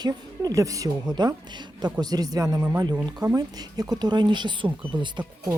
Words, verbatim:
Ну, для всього, да? Так ось з різдвяними малюнками, як ото раніше сумки були з такого